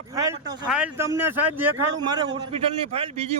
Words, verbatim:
file file તમને સાહેબ દેખાડું, મારે હોસ્પિટલની ફાઇલ બીજી